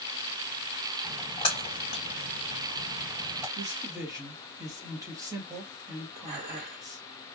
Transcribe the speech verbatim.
This division is into simple and complex.